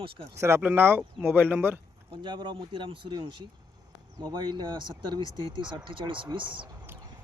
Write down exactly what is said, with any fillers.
नमस्कार सर, आपलं नाव, mobile number? Panjabrao Motiram Suryavanshi, mobile सत्तर वीस तेहतीस अठ्ठेचाळीस वीस.